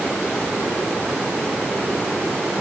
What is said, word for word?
(no speech)